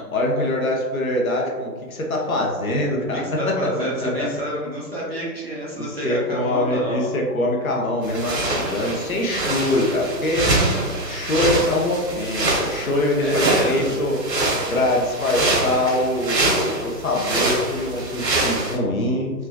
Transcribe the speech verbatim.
A hora que ele olhar a superioridade, como, o que, que você tá fazendo, cara? O que, que você tá fazendo? Você pensava, não sabia que tinha essa do pegar com a mão, não. E você come com a mão mesmo, sem choro, cara. Porque choro é uma ofensa. Choro é feito pra disfarçar o, o sabor de uma coisa ruim.